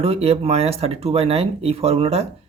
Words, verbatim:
F minus thirty two by nine এই ফর্মুলাটা